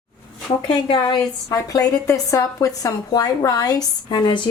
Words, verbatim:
Okay guys, I plated this up with some white rice, and as you